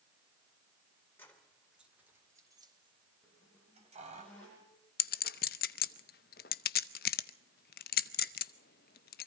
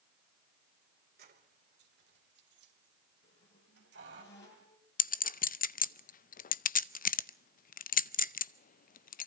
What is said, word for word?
(no speech)